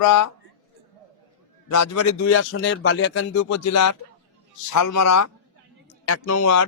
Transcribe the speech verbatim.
আমরা রাজবাড়ী দুই আসনের বালিয়াকান্দি উপজেলার শালমারা এক নং ওয়ার্ড